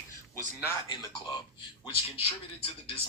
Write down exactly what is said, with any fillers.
was not in the club, which contributed to the dismissal.